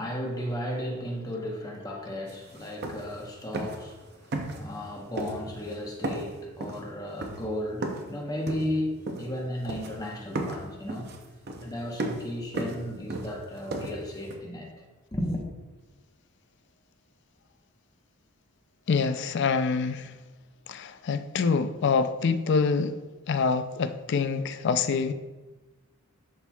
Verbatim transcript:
I would divide it into different buckets like uh, stocks, uh, bonds, real estate, or uh, gold. You know, maybe even in international funds. You know, the diversification is that uh, real safety net. Yes, um, uh, true. Uh, people uh, uh, think uh, say